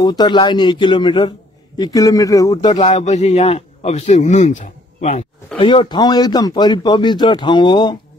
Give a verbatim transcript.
उत्तर लाग्यो नि एक किलोमिटर एक किलोमिटर उत्तर लागेपछि यहाँ अवश्य हुनुहुन्छ उहाँ। यो ठाउँ एकदम परिपवित्र ठाउँ हो।